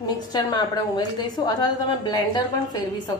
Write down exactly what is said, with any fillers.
મિક્સચરમાં આપણે ઉમેરી દઈશું, અથવા તો તમે બ્લેન્ડર પણ ફેરવી શકો